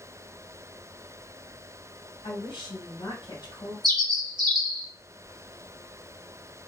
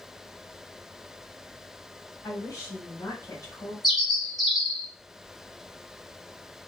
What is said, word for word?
I wish she did not catch cold.